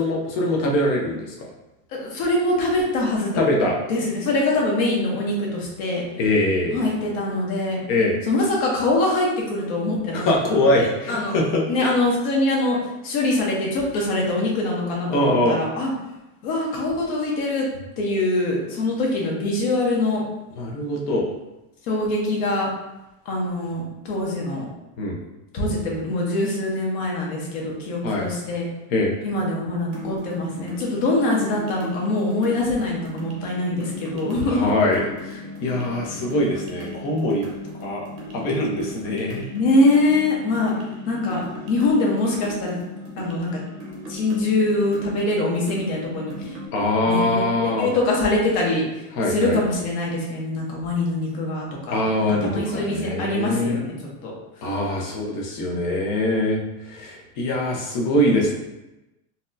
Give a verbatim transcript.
もそれも食べられるんですか？それも食べたはず食べたですね。それが多分メインのお肉としてえ入ってたので、えそうまさか顔が入ってくると思ってなかっー、あ、怖い。た。あのね、あの普通にあの処理されてチョップされたお肉なのかなと思ったら、あ、うわ、顔ごと浮いてるっていうその時のビジュアルのなるほど。衝撃があの当時のうん。当時ってもう十数年前なんですけど、記憶としてえ今でもまだ残ってますね。ちょっとどんな味だったのかもう思い出せないのがもったいないんですけど。はい。いやー、すごいですね。コウモリとか食べるんですね。ねえ、まあなんか日本でももしかしたらあのなんか珍獣食べれるお店みたいなところにあレビューとかされてたりあ、はいするかはい。もしれないですね。なんかワニの肉がとか、ああ、なんかそういう店ありますよね、ちょっと。ああ、そうですよね。いやー、すごいです。